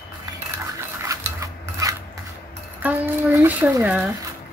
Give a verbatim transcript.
Ang lisa niya,